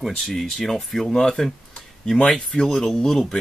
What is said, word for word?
frequencies, you don't feel nothing. You might feel it a little bit.